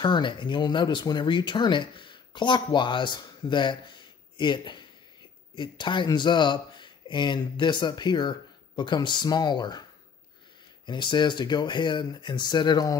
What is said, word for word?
turn it. And you'll notice whenever you turn it clockwise that it, it tightens up and this up here becomes smaller. And it says to go ahead and set it on